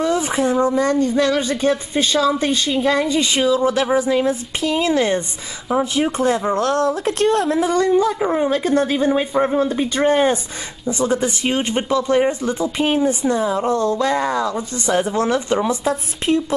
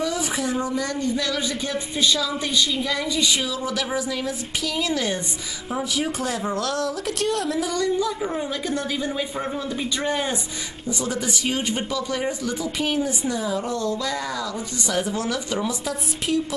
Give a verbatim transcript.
Cattleman, you've managed to get Fishanti Shinganjishu, or whatever his name is, penis. Aren't you clever? Oh, look at you, I'm in the locker room. I cannot even wait for everyone to be dressed. Let's look at this huge football player's little penis now. Oh, wow, it's the size of one of Thermostat's pupils.